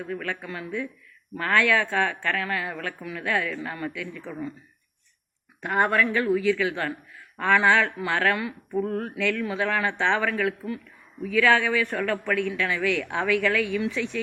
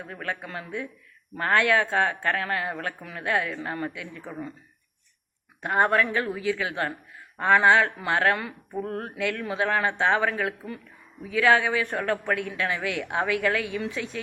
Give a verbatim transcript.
விளக்கம் வந்து மாயா கா கரண விளக்கம்னு தான் நாம் தெரிஞ்சுக்கணும். தாவரங்கள் உயிர்கள் தான். ஆனால் மரம், புல், நெல் முதலான தாவரங்களுக்கும் உயிராகவே சொல்லப்படுகின்றனவே. அவைகளை இம்சை